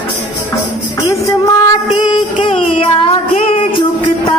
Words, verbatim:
इस माटी के आगे झुकता